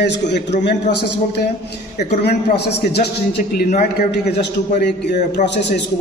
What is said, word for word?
इसको acromion process बोलते हैं। एक्रोमियन प्रोसेस के जस्ट नीचे क्लिनोइड कैविटी के जस्ट ऊपर एक प्रोसेस है, इसको